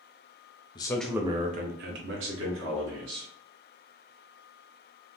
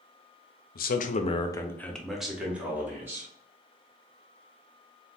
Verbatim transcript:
the Central American and Mexican colonies.